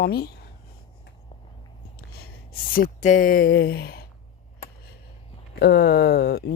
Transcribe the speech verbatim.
C'était euh, une